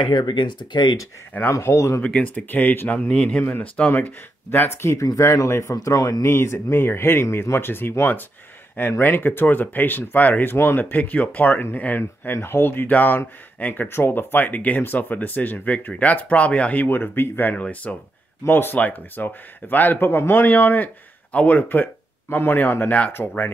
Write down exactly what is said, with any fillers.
here up against the cage, and I'm holding him against the cage, and I'm kneeing him in the stomach, that's keeping Wanderlei from throwing knees at me or hitting me as much as he wants. And Randy Couture is a patient fighter. He's willing to pick you apart and, and, and hold you down and control the fight to get himself a decision victory. That's probably how he would have beat Wanderlei Silva, most likely. So if I had to put my money on it, I would have put my money on the natural Randy